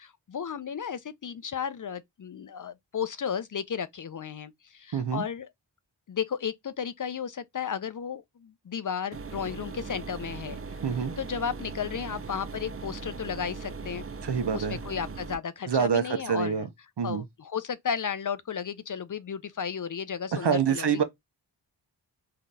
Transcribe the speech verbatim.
वो हमने ना ऐसे तीन चार उम, अ, पोस्टर्स लेके रखे हुए हैं हुँ, हुँ। और देखो एक तो तरीका ये हो सकता है अगर वो दीवार ड्राइंग रूम के सेंटर में है, हुँ, तो हुँ। जब आप निकल रहे हैं आप वहाँ पर एक पोस्टर तो लगा ही सकते हैं। सही बात है। उसमें कोई आपका ज़्यादा खर्चा भी ज़्यादा नहीं है खर्चा नहीं और है। हुँ, अ, हुँ। हो सकता है लैंडलॉर्ड को लगे कि चलो भई ब्यूटीफाई हो रही है, जगह हाँ सुंदर तो जी, सही लगे। बा